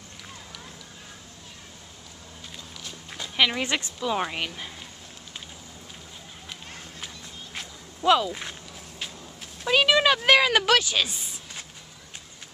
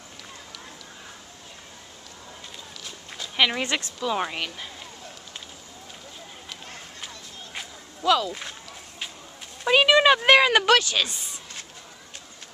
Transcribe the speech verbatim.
Henry's exploring. Whoa! What are you doing up there in the bushes?